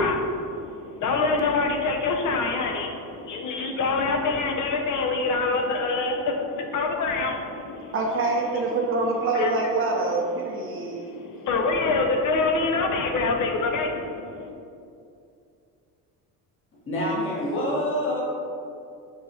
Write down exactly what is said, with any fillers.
Don't let nobody take your shine, honey. You just go out there and do the thing, leave it all the, uh, the, the program. Okay, I'm gonna put it on the floor like love. For real, the girl need no background things, okay? Now, whoa.